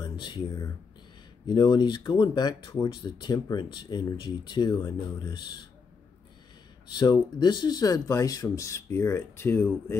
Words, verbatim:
here. You know, and he's going back towards the temperance energy too, I notice. So this is advice from Spirit too.